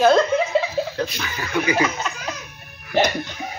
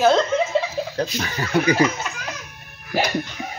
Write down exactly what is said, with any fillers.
Chữ.